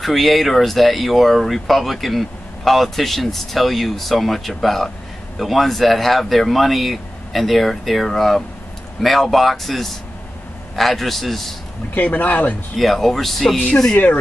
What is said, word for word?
creators that your Republican politicians tell you so much about. The ones that have their money and their their uh, mailboxes, addresses. The Cayman Islands. Yeah, overseas. Subsidiaries.